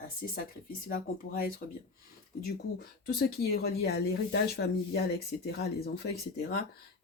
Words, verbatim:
à ces sacrifices-là qu'on pourra être bien. Du coup, tout ce qui est relié à l'héritage familial, et cetera, les enfants, et cetera,